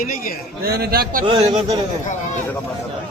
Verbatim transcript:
ডাক